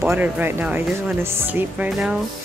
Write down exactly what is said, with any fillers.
Water right now. I just want to sleep right now.